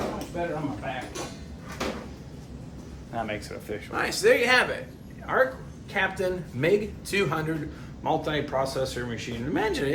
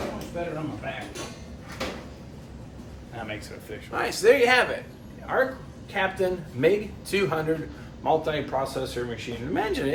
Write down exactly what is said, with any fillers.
Much better on my back. That makes it official. All right, so there you have it. Our Captain MiG two hundred multi-processor machine. Imagine it.